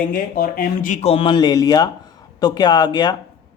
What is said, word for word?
लेंगे और M G common ले लिया तो क्या आ गया,